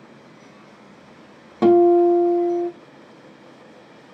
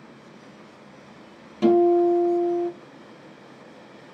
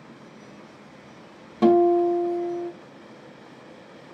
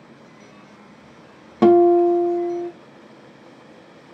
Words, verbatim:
(no speech)